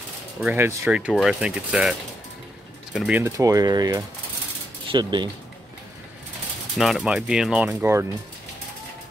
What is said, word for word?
we're gonna head straight to where I think it's at. It's gonna be in the toy area. Should be. If not, it might be in lawn and garden.